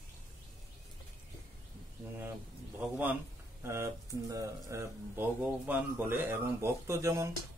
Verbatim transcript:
ভগবান ভগবান বলে এবং ভক্ত যেমন